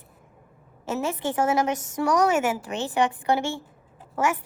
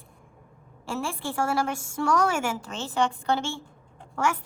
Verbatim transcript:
In this case, all the numbers smaller than three, so x is going to be less